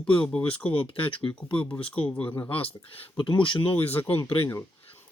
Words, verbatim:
Купи обов'язково аптечку і купи обов'язково вогнегасник, тому що новий закон прийняли.